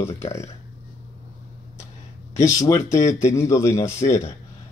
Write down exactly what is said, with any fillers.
de caer. Qué suerte he tenido de nacer